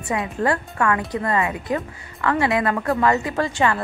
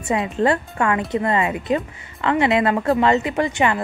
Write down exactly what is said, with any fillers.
ചാനലിൽ കാണിക്കുന്നതായിരിക്കും. അങ്ങനെ നമുക്ക് മൾട്ടിപ്പിൾ ചാനൽ